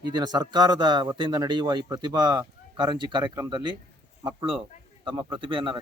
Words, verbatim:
ಈ ದಿನ ಸರ್ಕಾರದ ವತಿಯಿಂದ ನಡೆಯುವ ಈ ಪ್ರತಿಭಾ ಕಾರಂಜಿ ಕಾರ್ಯಕ್ರಮದಲ್ಲಿ ಮಕ್ಕಳು ತಮ್ಮ ಪ್ರತಿಭೆಯನ್ನು